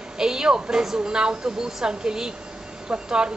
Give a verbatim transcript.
e io ho preso un autobus anche lì quattordici